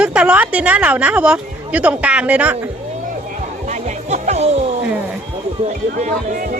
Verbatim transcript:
ตึกตลอดดีนะเรานะครับบออยู่ตรงกลางเลยเนาะ